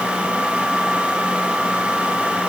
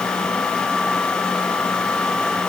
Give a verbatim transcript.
(no speech)